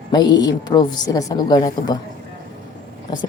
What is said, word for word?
may i-improve sila sa lugar na ito ba. Kasi